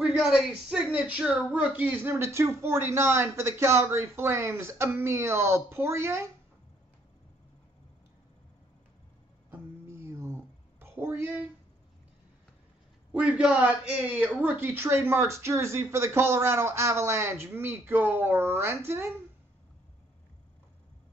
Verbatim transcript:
We got a signature rookies, number to two forty-nine for the Calgary Flames, Emile Poirier. Emile Poirier. We've got a rookie trademarks jersey for the Colorado Avalanche, Mikko Rantanen.